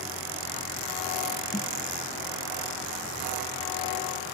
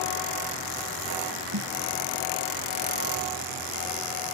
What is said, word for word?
(no speech)